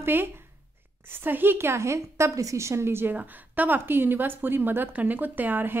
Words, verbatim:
पे सही क्या है तब डिसीजन लीजिएगा, तब आपकी यूनिवर्स पूरी मदद करने को तैयार है।